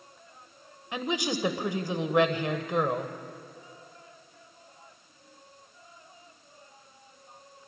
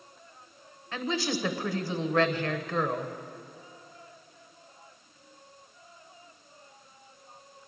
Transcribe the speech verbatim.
And which is the pretty little red-haired girl?